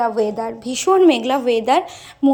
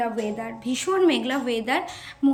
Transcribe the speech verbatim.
Weather, ভীষণ মেঘলা weather.